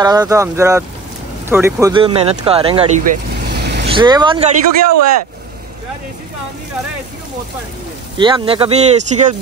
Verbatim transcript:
तो हम जरा थोड़ी खुद मेहनत कर रहे हैं गाड़ी पे। श्रेवान गाड़ी को क्या हुआ है यार? एसी काम नहीं कर रहा है, एसी को मौत पड़ गई है। ये हमने कभी एसी के